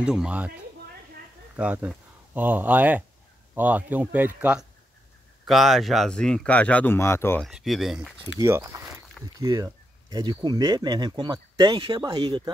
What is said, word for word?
do mato. Tá, tá. Ó, ah é? Ó, aqui é um pé de ca... cajazinho, cajá do mato, ó. Espirente. Isso aqui, ó. Isso aqui, ó. É de comer mesmo, como até encher a barriga, tá?